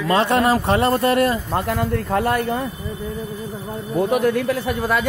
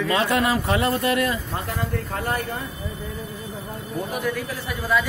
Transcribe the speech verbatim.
माँ का नाम खाला बता रहे हैं। माँ का नाम तेरी खाला आएगा। वो तो दे दी, पहले सच बता दे।